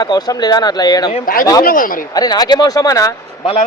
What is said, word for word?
నాకు అవసరం లేదా అట్లా చేయడం. అరే నాకేం అవసరమానా?